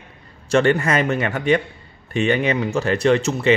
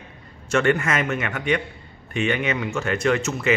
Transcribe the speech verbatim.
cho đến hai mươi nghìn H Z thì anh em mình có thể chơi chung kèo